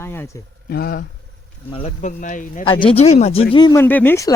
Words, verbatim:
અહીંયા છે હા લગભગ માં જીજવી માં જીજવી માં બે મિક્સ